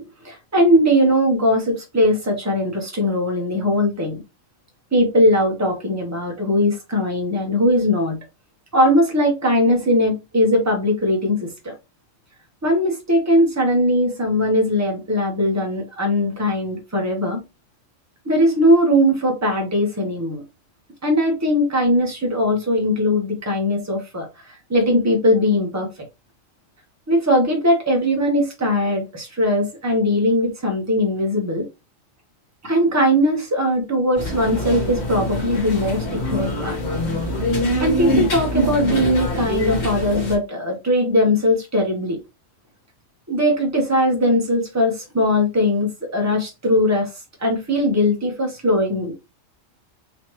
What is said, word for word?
And you know, gossips plays such an interesting role in the whole thing. People love talking about who is kind and who is not, almost like kindness in a, is a public rating system. One mistake and suddenly someone is lab- labeled un- unkind forever. There is no room for bad days anymore. And I think kindness should also include the kindness of uh, letting people be imperfect. We forget that everyone is tired, stressed, and dealing with something invisible. And kindness uh, towards oneself is probably the most ignored part. And people talk about being kind of others but uh, treat themselves terribly. They criticize themselves for small things, rush through rest, and feel guilty for slowing.